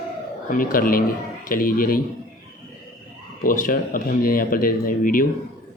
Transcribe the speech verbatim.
हम ये कर लेंगे। चलिए ये रही पोस्टर। अब हम यहाँ पर दे देते हैं वीडियो।